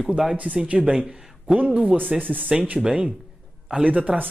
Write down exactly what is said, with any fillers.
dificuldade de se sentir bem. Quando você se sente bem, a lei da atração